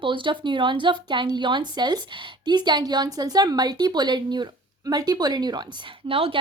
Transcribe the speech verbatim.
composed of neurons of ganglion cells. These ganglion cells are multipolar, neuro multipolar neurons. Now